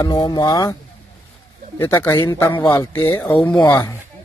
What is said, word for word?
no mo ita kahintang walte o mo